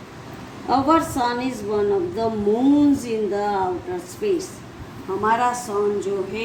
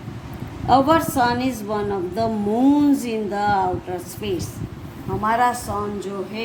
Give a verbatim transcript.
Our sun is one of the moons in the outer space. हमारा सन जो है